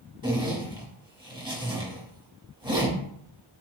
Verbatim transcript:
(no speech)